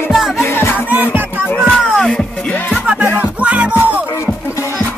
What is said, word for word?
¡Venga, venga, cabrón! ¡Chúpame los huevos!